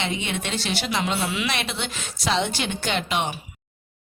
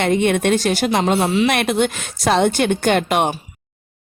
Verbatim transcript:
കഴുകി എടുത്തതിന് ശേഷം നമ്മൾ നന്നായിട്ടത് ചതച്ചെടുക്കുക കേട്ടോ.